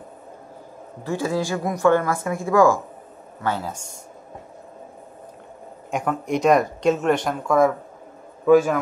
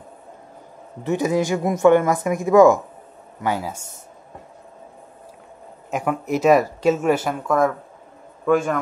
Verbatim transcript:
দুইটা জিনিসের গুণফলের মাঝখানে কি দিব মাইনাস এখন এটার ক্যালকুলেশন করার প্রয়োজন